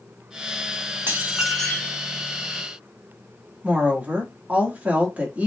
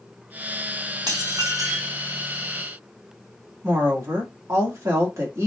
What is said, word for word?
Moreover, all felt that